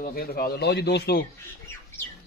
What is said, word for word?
दिखा दो। लो जी दोस्तों